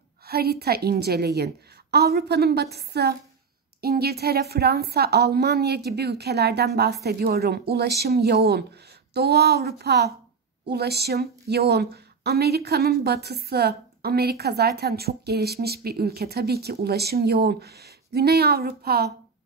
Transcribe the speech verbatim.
Harita inceleyin. Avrupa'nın batısı, İngiltere, Fransa, Almanya gibi ülkelerden bahsediyorum. Ulaşım yoğun. Doğu Avrupa, ulaşım yoğun. Amerika'nın batısı, Amerika zaten çok gelişmiş bir ülke. Tabii ki ulaşım yoğun. Güney Avrupa,